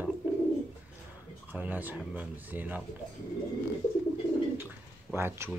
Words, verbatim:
خلينا نتحمل مزيانه واحد